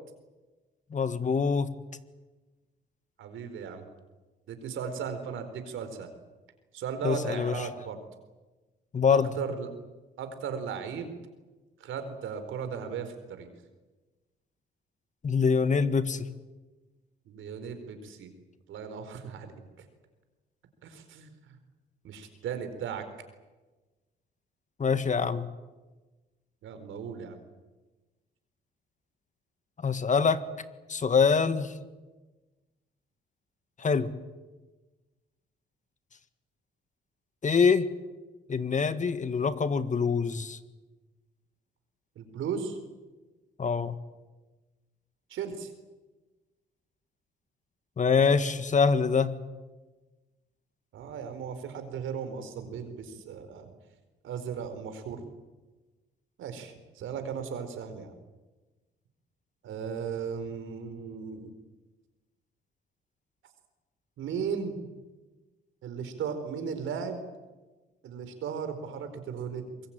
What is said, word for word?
مظبوط. حبيبي يا عم، اديتني سؤال سهل فانا هديك سؤال سهل. السؤال دوت اسأل يا باشا. هيحرقك برضه. برضه. اكتر اكتر لعيب خد كرة ذهبية في التاريخ. ليونيل بيبسي. ليونيل بيبسي، الله ينور عليك. مش التاني بتاعك. ماشي يا عم. يلا قول يا عم. هسألك سؤال حلو. ايه النادي اللي لقبه البلوز؟ البلوز؟ اه تشيلسي. ماشي، سهل ده. اه يا عم، هو في حد غيرهم اصلا بيلبس آه، ازرق ومشهور؟ ماشي، سألك انا سؤال سهل يا عم. أم... مين اللي اشتهر مين اللاعب اللي اشتهر بحركة الروليت؟